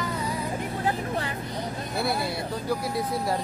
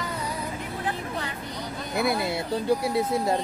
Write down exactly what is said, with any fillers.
Ini nih, tunjukin di sini dari